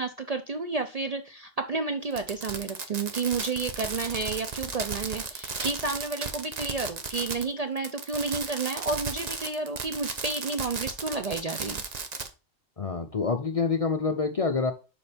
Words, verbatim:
Task करती हूँ या फिर अपने मन की बातें सामने रखती हूँ कि मुझे ये करना है या क्यों करना है, कि सामने वाले को भी क्लियर हो कि नहीं करना है तो क्यों नहीं करना है, और मुझे भी क्लियर हो कि मुझ पे इतनी बाउंड्रीज क्यों लगाई जा रही हैं। हाँ, तो आपके कहने का मतलब है कि अगर आप